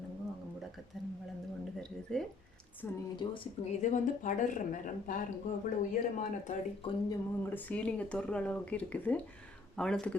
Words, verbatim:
அங்கே முடக்கத்தான் வளர்ந்து கொண்டு வருது. ஸோ நீங்கள் யோசிப்பீங்க, இது வந்து படர்ற மரம் பாருங்க, அவ்வளோ உயரமான தடி, கொஞ்சம் உங்களோட சீலிங்கை தொடுற அளவுக்கு இருக்குது. அவ்வளோத்துக்கு